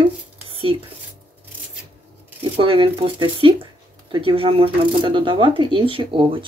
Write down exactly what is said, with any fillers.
сік. І коли він пустить сік, тоді вже можна буде додавати інші овочі.